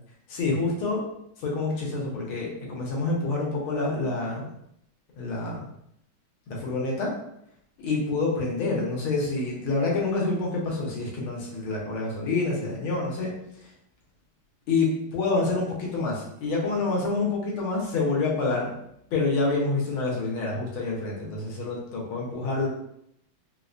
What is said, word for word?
Sí, justo fue como que chistoso porque eh, comenzamos a empujar un poco la, la, la, la furgoneta y pudo prender. No sé si, la verdad que nunca supimos qué pasó, si es que no se le acabó la gasolina, se dañó, no sé. Y pudo avanzar un poquito más. Y ya cuando avanzamos un poquito más, se volvió a apagar. Pero ya habíamos visto una gasolinera justo ahí al frente. Entonces solo tocó empujar